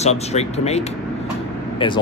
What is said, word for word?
substrate to make.